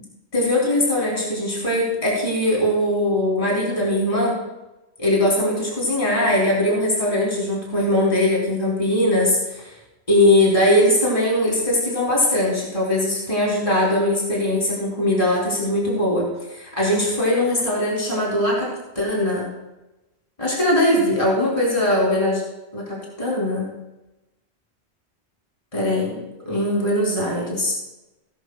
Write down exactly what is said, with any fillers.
Teve outro restaurante que a gente foi, é que o marido da minha irmã, ele gosta muito de cozinhar, ele abriu um restaurante junto com o irmão dele aqui em Campinas, e daí eles também, eles pesquisam bastante, talvez isso tenha ajudado a minha experiência com comida lá ter sido muito boa. A gente foi num restaurante chamado La Capitana, acho que era da Evi, alguma coisa homenagem La Capitana? Peraí, em Buenos Aires.